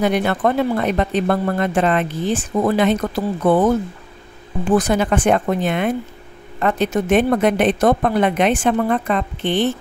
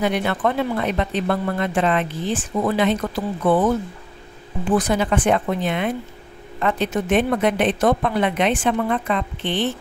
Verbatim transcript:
na din ako ng mga iba't ibang mga dragis. Uunahin ko tong gold. Ubusan na kasi ako niyan. At ito din, maganda ito panglagay sa mga cupcake.